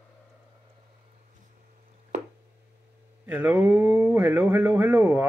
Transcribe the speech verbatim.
Hello, hello, hello, hello.